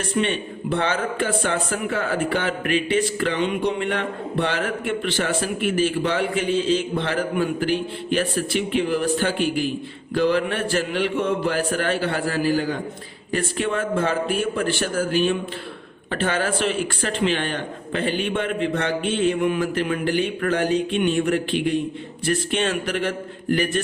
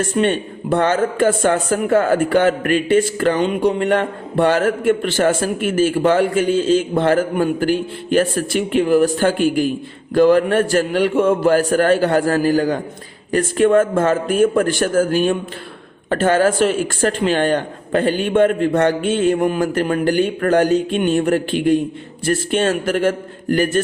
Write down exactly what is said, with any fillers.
इसमें भारत का शासन का अधिकार ब्रिटिश क्राउन को मिला। भारत के प्रशासन की देखभाल के लिए एक भारत मंत्री या सचिव की व्यवस्था की गई। गवर्नर जनरल को अब वायसराय कहा जाने लगा। इसके बाद भारतीय परिषद अधिनियम अठारह सौ इकसठ में आया। पहली बार विभागीय एवं मंत्रिमंडलीय प्रणाली की नींव रखी गई, जिसके अंतर्गत